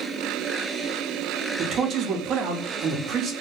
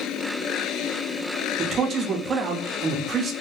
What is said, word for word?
The torches were put out and the priest